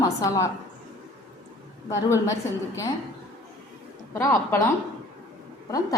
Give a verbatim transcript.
மசாலா வறுவல் மாதிரி செஞ்சுருக்கேன். அப்புறம் அப்பளம், அப்புறம்